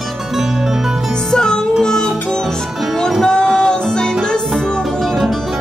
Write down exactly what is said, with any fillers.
São lobos como nós, ainda somos